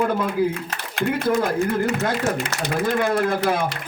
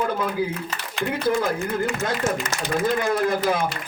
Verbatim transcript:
మనకి తిరిగి చూడాలి. ఇది రియల్ ఫ్యాక్ట్. అది అది రంజన్ బాబు గారి యొక్క